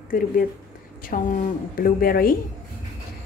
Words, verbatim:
គឺរបៀបឆុង blueberry